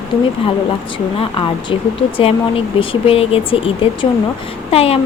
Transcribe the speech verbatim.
একদমই ভালো লাগছিল না। আর যেহেতু জ্যাম অনেক বেশি বেড়ে গেছে ঈদের জন্য, তাই